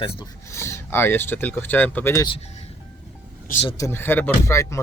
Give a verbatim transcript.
testów. A jeszcze tylko chciałem powiedzieć, że ten Harbor Freight